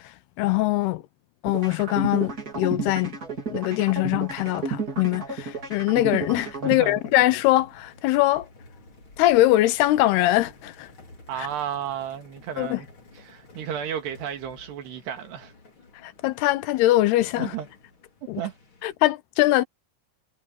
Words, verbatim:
然后哦，我说刚刚有在那个电车上看到他，你们，嗯，那个人那个人居然说，他说他以为我是香港人。啊，你可能你可能又给他一种疏离感了。他他他觉得我是香，他真的